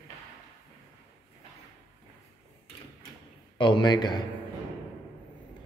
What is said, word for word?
Omega.